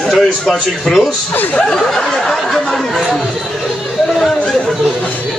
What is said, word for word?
To jest Maciek Prus?